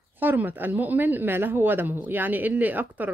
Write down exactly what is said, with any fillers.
حرمة المؤمن ماله ودمه، يعني اللي اكتر